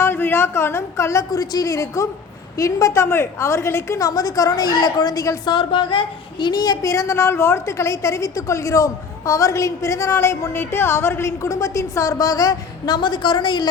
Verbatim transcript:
விழா காணும் கள்ளக்குறிச்சியில் இருக்கும் இன்பத்தமிழ் அவர்களுக்கு நமது கருணை இல்ல குழந்தைகள் சார்பாக இனிய பிறந்தநாள் வாழ்த்துக்களை தெரிவித்துக் கொள்கிறோம். அவர்களின் பிறந்தநாளை முன்னிட்டு அவர்களின் குடும்பத்தின் சார்பாக நமது கருணை இல்ல